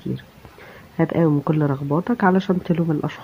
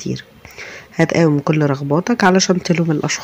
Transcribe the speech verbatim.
كتير. هتقاوم كل رغباتك علشان تلوم الأشخاص